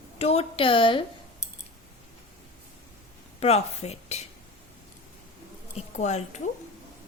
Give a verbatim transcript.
total profit equal to